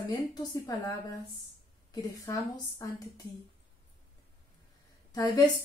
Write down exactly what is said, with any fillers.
pensamientos y palabras que dejamos ante ti. Tal vez